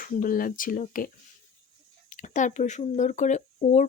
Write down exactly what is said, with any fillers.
সুন্দর লাগছিল ওকে। তারপর সুন্দর করে ওর